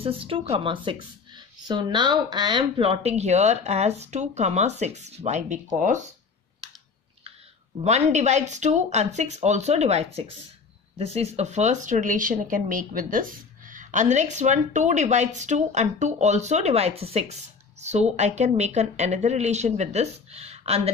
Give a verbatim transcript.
This is two comma six. So now I am plotting here as two comma six. Why? Because one divides two and six also divides six. This is a first relation I can make with this. And the next one, two divides two and two also divides six. So I can make an another relation with this. And the